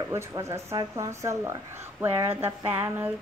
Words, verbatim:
which was a cyclone cellar, where the family